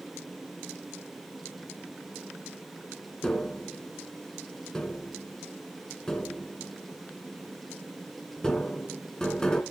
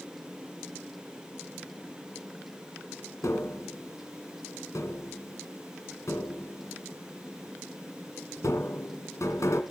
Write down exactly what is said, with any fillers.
(no speech)